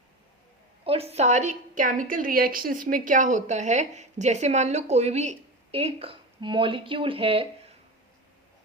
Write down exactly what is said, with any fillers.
और सारी chemical reactions में क्या होता है, जैसे मान लो कोई भी एक मॉलिक्यूल है